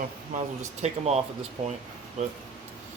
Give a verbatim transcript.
Might as well just take them off at this point, but